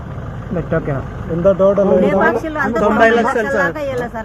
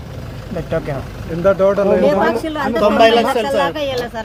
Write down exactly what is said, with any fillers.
లేపాక్షిలో అంతా తొంభై లక్షల దాకా వెళ్ళాలి సార్.